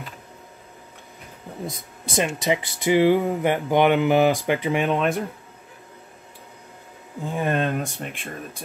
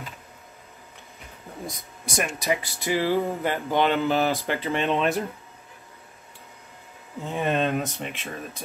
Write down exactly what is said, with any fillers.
send text to that bottom uh, spectrum analyzer. And let's make sure that